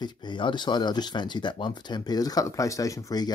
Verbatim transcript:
fifty p. I decided I just fancied that one for ten p. There's a couple of PlayStation three games.